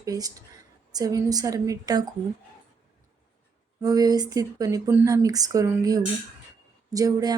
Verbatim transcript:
Paste, चवीनुसार मीठ टाकू व व्यवस्थितपणे पुन्हा मिक्स करून घेऊ. जेवढे